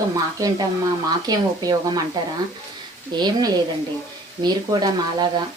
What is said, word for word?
మాకేంటమ్మా మాకేం ఉపయోగం అంటారా? ఏం లేదండి, మీరు కూడా మాలాగా